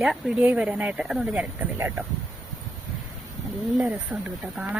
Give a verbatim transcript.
വീഡിയോയിൽ വരാനായിട്ട്. അതുകൊണ്ട് ഞാൻ എടുക്കുന്നില്ല കേട്ടോ. നല്ല രസമുണ്ട് കേട്ടോ കാണാൻ.